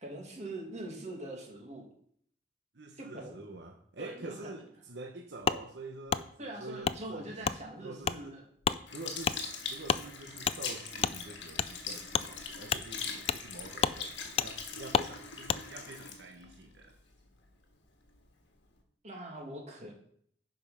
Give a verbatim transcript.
可能是日式的食物。日式的食物啊？哎、欸，可是只能一种，所以说。对啊，所以所以我就在想日式的。如果是如果是就是寿司，你就觉得是寿司，而且是是某种要要非常要非常单一性的。那我可